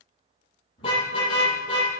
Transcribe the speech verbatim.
(no speech)